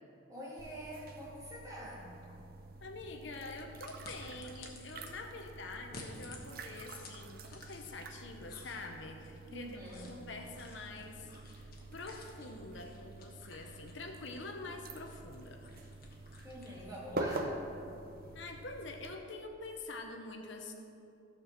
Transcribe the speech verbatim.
Oiê, como você tá? Amiga, eu tô bem. Eu, na verdade, hoje eu acordei assim, um pouco pensativa, sabe? Queria ter uma Hum, conversa mais profunda com você, assim, tranquila, mas profunda. uhum, vamos lá. Ai, pois é, eu tenho pensado muito assim.